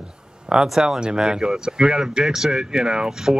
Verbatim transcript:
I'm telling you, man. Ridiculous. We got to fix it, you know, for